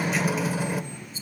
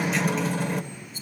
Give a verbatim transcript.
(no speech)